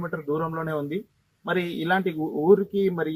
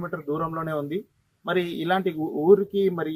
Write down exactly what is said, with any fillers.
Kilometre దూరంలోనే ఉంది. మరి ఇలాంటి ఊరికి మరి